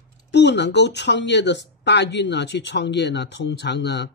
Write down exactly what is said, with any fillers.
不能够创业的大运呢，去创业呢，通常呢